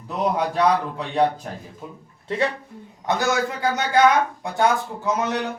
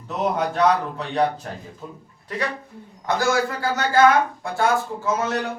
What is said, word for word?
दो हजार रुपया चाहिए फुल, ठीक है। अब देखो इसमें करना क्या है, पचास को कॉमन ले लो,